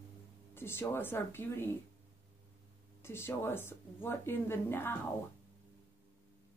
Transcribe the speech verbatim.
to show us our beauty, to show us what in the now